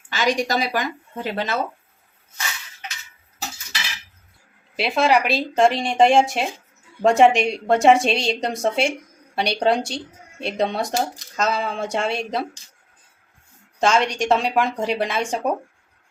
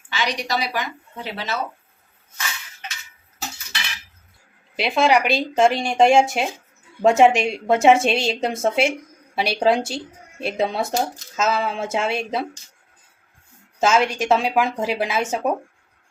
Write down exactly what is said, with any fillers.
આ રીતે તમે પણ ઘરે બનાવો। વેફર આપણી તરીને તૈયાર છે। બજાર દેવી બજાર જેવી એકદમ સફેદ અને ક્રન્ચી, એકદમ મસ્ત, ખાવામાં મજા આવે એકદમ। તો આવી રીતે તમે પણ ઘરે બનાવી શકો।